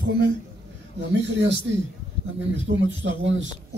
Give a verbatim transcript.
να μην χρειαστεί να μιμηθούμε τους αγώνες